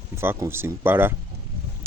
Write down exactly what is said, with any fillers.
Ifá kan ò sí ń para.